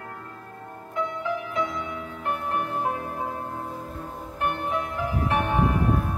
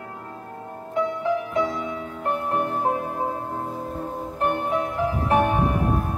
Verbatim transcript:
(no speech)